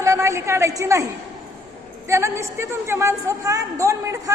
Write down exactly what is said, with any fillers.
नाली काढायची नाही. त्याला निश्चित तुमचे माणसं फार दोन मिनिट